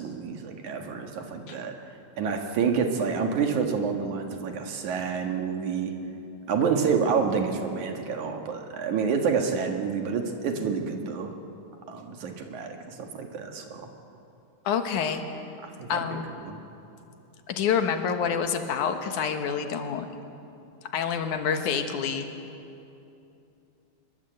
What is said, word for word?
movies like ever and stuff like that. And I think it's like, I'm pretty sure it's along the lines of like a sad movie. I wouldn't say, I don't think it's romantic at all, but I mean, it's like a sad movie, but it's it's really good though. Um, it's like dramatic and stuff like that, so. Okay. I think that'd um, be a good one. Do you remember what it was about? Because I really don't. I only remember vaguely.